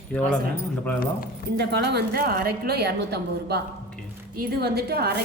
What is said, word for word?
எவ்வளோங்க இந்த பழம்? இந்த பழம் வந்து அரை கிலோ இரநூத்தம்பது ரூபா. இது வந்துட்டு அரை